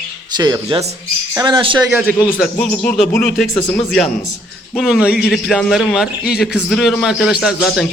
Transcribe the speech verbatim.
şey yapacağız. Hemen aşağıya gelecek olursak bu, burada Blue Texas'ımız yalnız. Bununla ilgili planlarım var. İyice kızdırıyorum arkadaşlar. Zaten